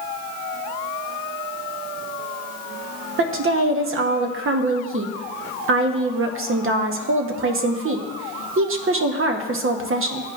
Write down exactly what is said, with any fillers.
But today it is all a crumbling heap. Ivy, rooks, and daws hold the place in fee, each pushing hard for sole possession.